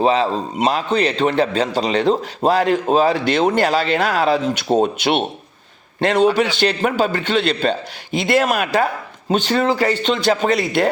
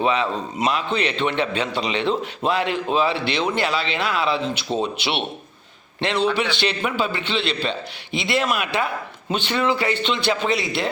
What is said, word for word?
వా మాకు ఎటువంటి అభ్యంతరం లేదు, వారి వారి దేవుడిని ఎలాగైనా ఆరాధించుకోవచ్చు. నేను ఓపెన్ స్టేట్మెంట్ పబ్లిక్లో చెప్పా. ఇదే మాట ముస్లింలు క్రైస్తవులు చెప్పగలిగితే